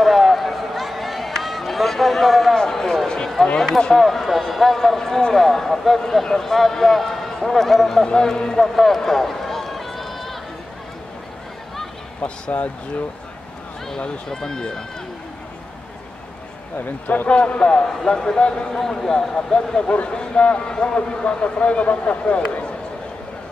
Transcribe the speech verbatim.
Al primo posto, seconda Arsura, Atletica Fermaglia, uno quarantasei cinquantotto. Passaggio sulla luce della bandiera. Eh, ventotto. Seconda, Lancedelli Giulia, Atletica Cortina, uno cinquantatré novantasei.